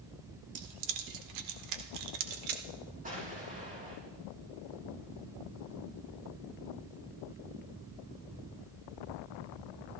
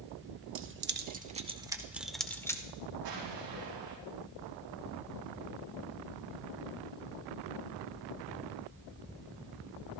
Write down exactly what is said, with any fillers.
(no speech)